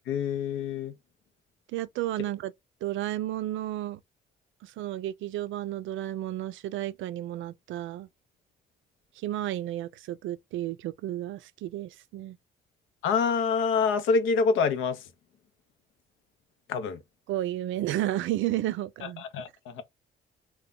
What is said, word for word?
へえ。で、あとはなんかドラえもんの、その劇場版のドラえもんの主題歌にもなったひまわりの約束っていう曲が好きですね。ああ、それ聞いたことあります。多分。こう有名な有名な方かな。